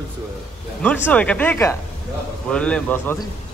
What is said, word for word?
nol kопейка. Блин, посмотри.